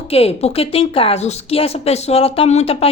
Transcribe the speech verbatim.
Por quê? Porque tem casos que essa pessoa ela está muito apaixonada.